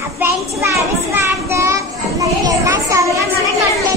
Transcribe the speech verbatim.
French ಬಾರಿಸಬಾರ್ದು, ನಮಗೆಲ್ಲ ಸಂರಕ್ಷಣೆ ಕೊಡ್ತೇವೆ.